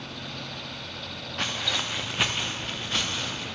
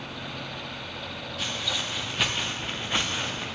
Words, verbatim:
(no speech)